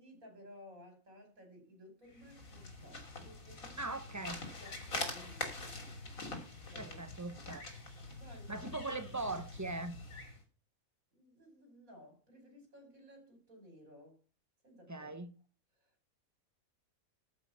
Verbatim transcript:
Dita però alta alta di dottor Marco. Ah, ok. Perfetto, perfetto. Ma tipo con le borchie? No, preferisco anche là tutto nero. Senza ok.